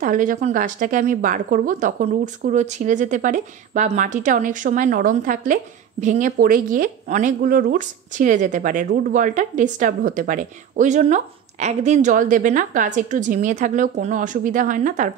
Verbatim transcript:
তাহলে যখন গাছটাকে আমি বার করব তখন রুটসগুলো ছিঁড়ে যেতে পারে, বা মাটিটা অনেক সময় নরম থাকলে ভেঙে পড়ে গিয়ে অনেকগুলো রুটস ছিঁড়ে যেতে পারে, রুট বলটা ডিস্টার্ব হতে পারে। ওই জন্য একদিন জল দেবে না, গাছ একটু ঝিমিয়ে থাকলেও কোনো অসুবিধা হয় না। তারপর